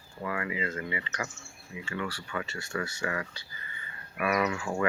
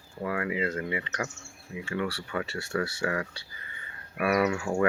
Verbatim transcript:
One is a knit cup. You can also purchase this at um,